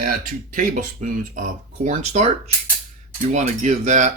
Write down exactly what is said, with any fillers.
Add two tablespoons of cornstarch. You want to give that